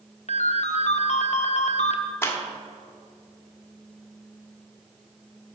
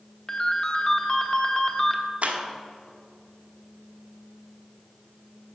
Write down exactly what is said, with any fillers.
(no speech)